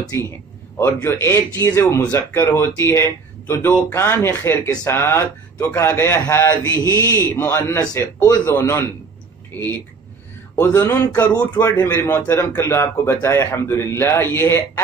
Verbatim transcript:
होती हैं, और जो एक चीज है वो मुज़क्कर होती है। तो दो कान है खैर के साथ, तो कहा गया हाज़िही मुअन्नस है उज़ुनुन। ठीक, उज़ुनुन का रूट वर्ड है मेरे मोहतरम, कल आपको बताया अल्हम्दुलिल्लाह, ये है